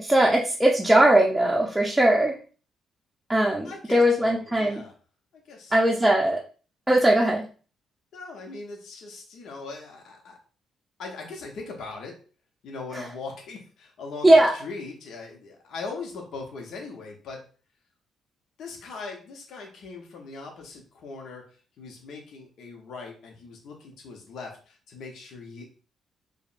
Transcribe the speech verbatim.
So, it's it's jarring, though, for sure. Um, I there was guess, one time yeah, I guess I was, uh Oh, sorry, go ahead. No, I mean, it's just, you know, I I I I guess I think about it, you know, when I'm walking along the Yeah. street, I I always look both ways anyway, but this guy this guy came from the opposite corner, he was making a right, and he was looking to his left to make sure he